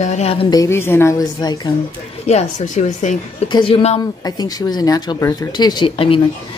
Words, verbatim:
About having babies, and I was like, um, yeah, so she was saying, because your mom, I think she was a natural birther too. She, I mean, like,